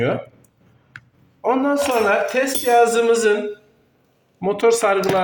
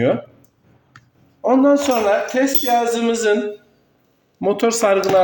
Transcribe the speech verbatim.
Ondan sonra test cihazımızın motor sargılar